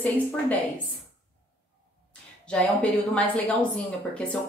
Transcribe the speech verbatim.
seis por dez. Já é um período mais legalzinho, porque seu